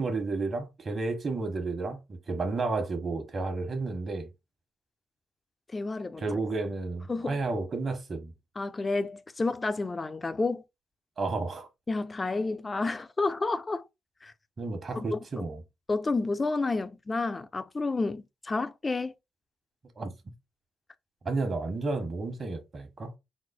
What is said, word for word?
머리들이랑 걔네 엣지머리들이랑 이렇게 만나가지고 대화를 했는데 대화를 먼저 했어. 결국에는 화해하고 끝났음. 아, 그래. 주먹 다짐으로 안 가고? 어, 야, 다행이다. 근데 뭐 다 너 그렇지 뭐. 너 좀 무서운 아이였구나. 앞으로는 잘할게. 아, 아니야, 나 완전 모범생이었다니까.